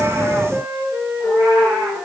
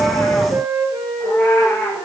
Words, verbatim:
(no speech)